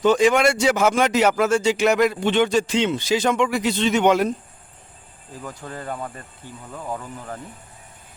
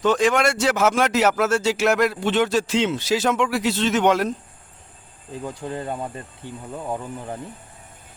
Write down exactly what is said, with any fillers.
তো এবারের যে ভাবনাটি আপনাদের যে ক্লাবের পুজোর যে থিম সেই সম্পর্কে কিছু যদি বলেন। এই বছরের আমাদের থিম হলো অরণ্য রানী।